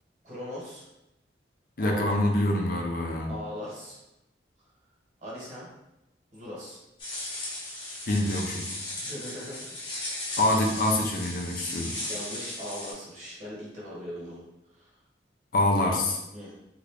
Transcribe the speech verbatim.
Kronos. Bir dakika, ben bunu biliyorum galiba ya. Ağlas. Adisen. Zuras. Bilmiyormuşum. A, de- A seçeneği demek istiyorum. Yanlış, ağlasmış. Ben ilk defa duyuyorum bunu. Ağlarsın. Hı.